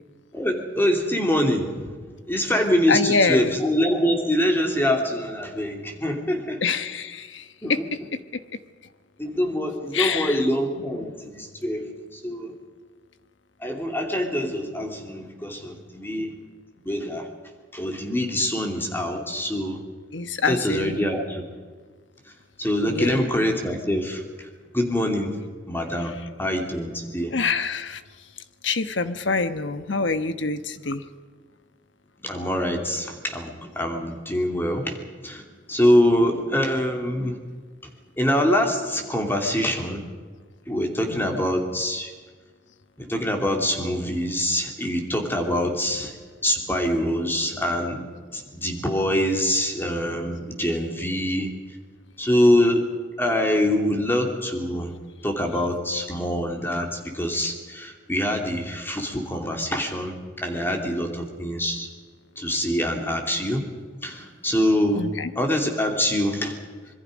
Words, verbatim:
Oh, oh, it's still morning. It's five Ah, minutes to yeah. twelve. So let's just say, let's just say afternoon, abeg. It's no more it's no more a long time till it's twelve. So I even actually thought it was afternoon because of the way the weather or the way the sun is out. So It's I thought it as was if, already afternoon. So okay, let yeah. me correct myself. Good morning, madam. How are you doing today? Chief, I'm fine. Oh, how are you doing today? I'm alright. I'm I'm doing well. So um in our last conversation we were talking about we were talking about movies. We talked about superheroes and the boys, um, Gen V. So I would love to talk about more on that because we had a fruitful conversation and I had a lot of things to say and ask you. So Okay. I wanted to ask you,